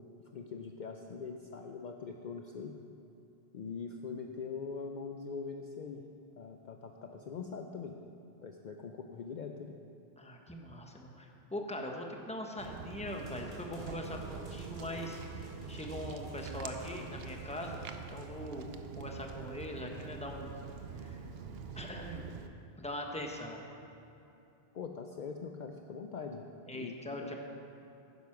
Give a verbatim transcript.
brinquedo de terra assim, aí saiu lá, tretou, não sei, e foi meter a mão desenvolvendo esse aí. Tá, tá, tá, tá pra ser lançado também. Parece que vai concorrer direto ali. Ah, que massa, mano. Pô, cara, eu vou ter que dar uma saidinha, velho. Foi bom conversar contigo, mas chegou um pessoal aqui na minha casa, então eu vou conversar com eles aqui, né? Dar um. dar uma atenção. Pô, tá certo, meu cara, fica à vontade. Ei, tchau, tchau.